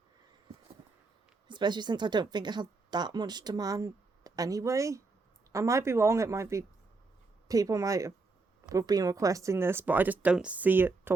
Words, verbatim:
Especially since I don't think it has that much demand anyway. I might be wrong, it might be... People might have been requesting this, but I just don't see it